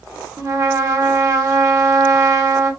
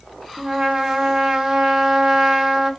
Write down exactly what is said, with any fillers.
(no speech)